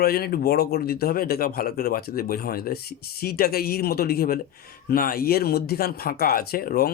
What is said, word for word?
প্রয়োজন একটু বড় করে দিতে হবে, এটাকে ভালো করে বাচ্চাদের বোঝানো যেতে। সিটাকে ইর মতো লিখে ফেলে না, ইয়ের মধ্যেখান ফাঁকা আছে, রং